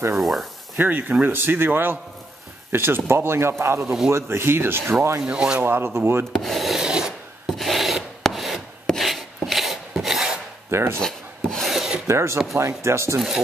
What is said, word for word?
everywhere. Here you can really see the oil. It's just bubbling up out of the wood. The heat is drawing the oil out of the wood. There's a, there's a plank destined for